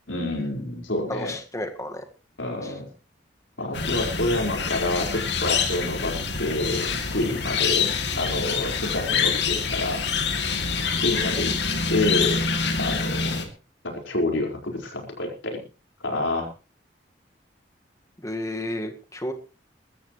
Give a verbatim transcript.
うん、そうね。楽しめるかもね。うん。まあ、あとは富山からちょっと足を伸ばして福井まで、あの、新幹線乗ってから、福井まで行って、あの、なんか恐竜博物館とか行ったりかな。えー、きょ、